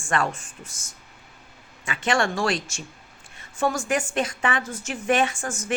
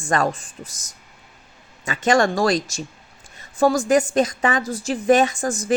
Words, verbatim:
exaustos. Naquela noite, fomos despertados diversas